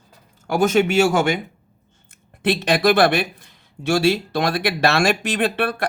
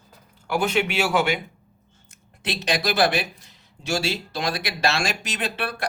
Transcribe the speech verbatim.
অবশ্যই বিয়োগ হবে। ঠিক একইভাবে যদি তোমাদেরকে ডানে পি ভেক্টর